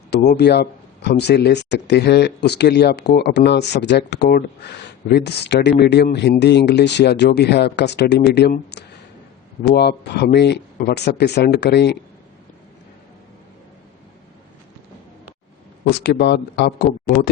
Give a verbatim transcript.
तो वो भी आप हमसे ले सकते हैं। उसके लिए आपको अपना subject code with study medium Hindi English या जो भी है आपका स्टडी मीडियम वो आप हमें व्हाट्सएप पे सेंड करें। उसके बाद आपको बहुत